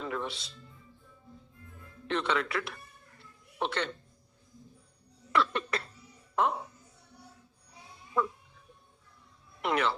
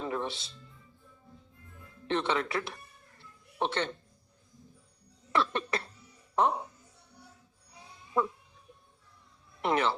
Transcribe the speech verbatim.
and reverse. You correct it. Okay. Huh? Yeah.